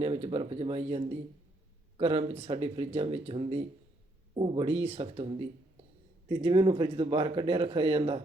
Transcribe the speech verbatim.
ਵਿੱਚ ਬਰਫ਼ ਜਮਾਈ ਜਾਂਦੀ, ਘਰਾਂ ਵਿੱਚ ਸਾਡੇ ਫਰਿੱਜਾਂ ਵਿੱਚ ਹੁੰਦੀ, ਉਹ ਬੜੀ ਸਖਤ ਹੁੰਦੀ। ਅਤੇ ਜਿਵੇਂ ਉਹਨੂੰ ਫਰਿੱਜ ਤੋਂ ਬਾਹਰ ਕੱਢਿਆ ਰੱਖਿਆ ਜਾਂਦਾ,